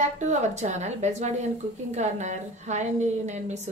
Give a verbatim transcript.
Back to our channel Bezwadi and Cooking Corner. Hi andi, nenu